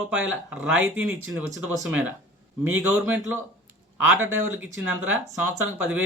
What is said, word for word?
రూపాయల రాయితీని ఇచ్చింది ఉచిత బస్సు మీద. మీ గవర్నమెంట్లో ఆటో డ్రైవర్లకు ఇచ్చిందంతరా సంవత్సరానికి పదివేలు